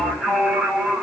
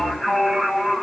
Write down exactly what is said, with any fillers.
(no speech)